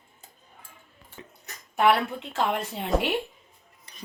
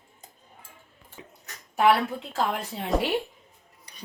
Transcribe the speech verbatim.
తాలింపుకి కావాల్సినవండి